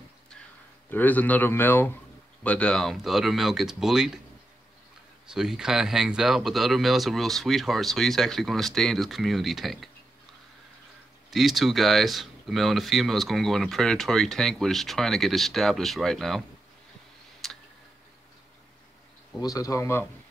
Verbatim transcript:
There is another male, but um, the other male gets bullied. So he kind of hangs out, but the other male is a real sweetheart, so he's actually going to stay in this community tank. These two guys, the male and the female, is going to go in a predatory tank, which is trying to get established right now. What was I talking about?